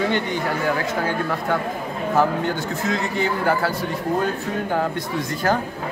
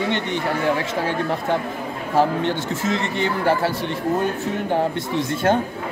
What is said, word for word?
Dinge, die ich an der Reckstange gemacht habe, haben mir das Gefühl gegeben, da kannst du dich wohlfühlen, da bist du sicher.